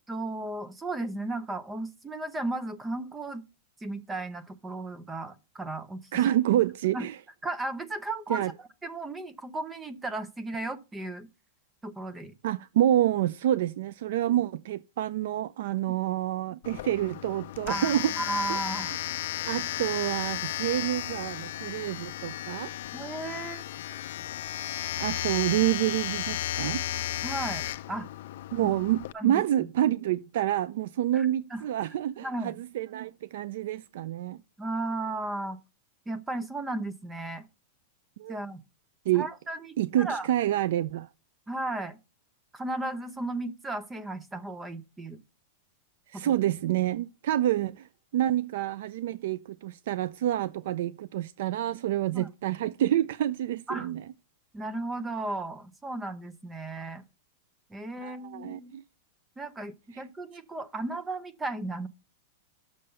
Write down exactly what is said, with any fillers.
と、そうですね。なんか、おすすめの、じゃあ、まず観光地みたいなところが、からお聞き。観光地。あ、か、あ、別に観じゃあ、光じゃなくても、見に、ここ見に行ったら素敵だよっていうところで。あ、もうそうですね。それはもう鉄板の、あのエッフェル塔と ああ、あとはセーヌ川のクルーズとか、へえ、あとルーブル美術館。はい。あ、もう感じ。まずパリと言ったら、もうそのみっつは あ、はい。外せないって感じですかね。ああ、やっぱりそうなんですね。じゃあ、最し初に行っ行く機たら、会があれば。はい。必ずそのみっつは制覇した方がいいっていうこと。そうですね。多分何か初めて行くとしたら、ツアーとかで行くとしたら、それは絶対入ってる感じですよあ、ね。なるほど。そうなんですね。えはえ、い。なんか逆にこう穴場みたいなの